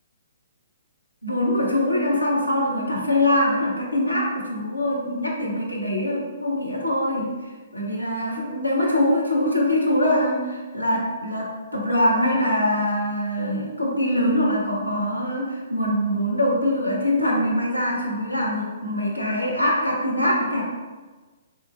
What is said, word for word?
Vốn của chú thì đằng sau so được với cả Fela với cả Catinat của chú, nhắc đến mấy cái đấy vô nghĩa thôi. Bởi vì là nếu mà chú chú trừ khi chú là là là tập đoàn hay là những công ty lớn hoặc là có có nguồn vốn đầu tư ở thiên thần thì may ra chú mới làm được mấy cái app Catinat với cả